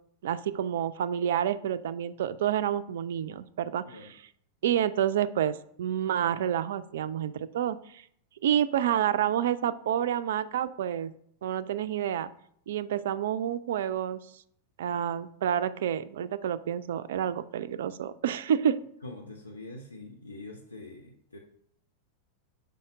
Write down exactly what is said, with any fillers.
así como familiares, pero también to- todos éramos como niños, ¿verdad? Y entonces, pues, más relajo hacíamos entre todos. Y pues agarramos esa pobre hamaca, pues, como no tienes idea, y empezamos un juego, s- ah, pero la verdad que, ahorita que lo pienso, era algo peligroso.